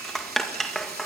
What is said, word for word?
(no speech)